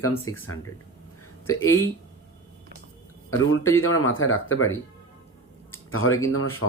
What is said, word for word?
কাম six hundred. তো এই রুলটা যদি আমরা মাথায় রাখতে পারি তাহলে কিন্তু আমরা